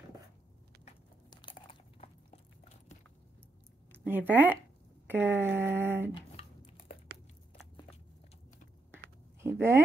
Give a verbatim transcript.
Leave it. Good. Leave it.